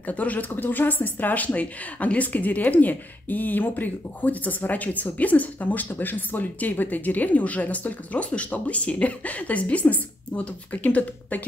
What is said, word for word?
который живет в какой-то ужасной, страшной английской деревне, и ему приходится сворачивать свой бизнес, потому что большинство людей в этой деревне уже настолько взрослые, что облысели. То есть бизнес вот каким-то таким